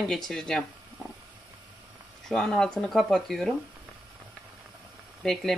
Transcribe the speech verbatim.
geçireceğim. Şu an altını kapatıyorum. Bekleme